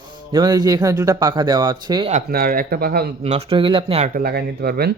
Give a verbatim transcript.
যেমন এই যে এখানে দুটো পাখা দেওয়া আছে, আপনার একটা পাখা নষ্ট হয়ে গেলে আপনি আরেকটা লাগাই নিতে পারবেন।